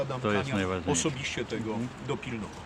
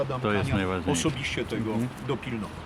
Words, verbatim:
To jest najważniejsze. Osobiście tego mhm. dopilnował.